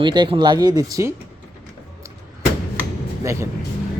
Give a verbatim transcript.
আমি এটা এখন লাগিয়ে দিচ্ছি, দেখেন